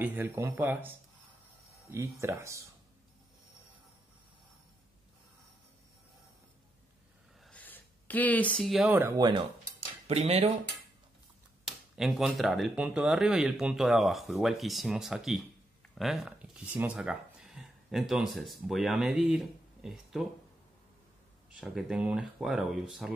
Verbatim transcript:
del compás y trazo. ¿Qué sigue ahora? Bueno, primero encontrar el punto de arriba y el punto de abajo, igual que hicimos aquí, ¿eh? que hicimos acá. Entonces voy a medir esto, ya que tengo una escuadra voy a usar